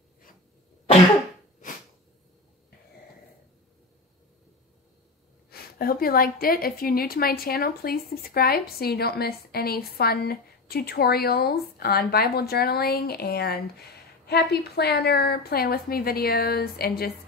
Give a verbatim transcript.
I hope you liked it. If you're new to my channel, please subscribe so you don't miss any fun tutorials on Bible journaling and happy planner, plan with me videos, and just